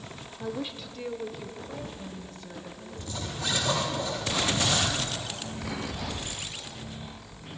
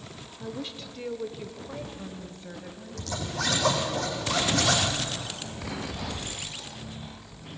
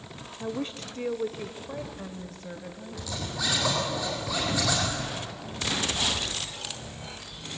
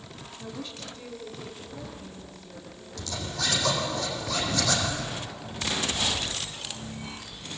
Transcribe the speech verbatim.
I wish to deal with you personally, Sir Ridley.